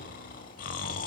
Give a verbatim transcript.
(no speech)